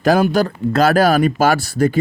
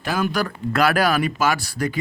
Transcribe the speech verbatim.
त्यानंतर गाड्या आणि पार्ट्स देखील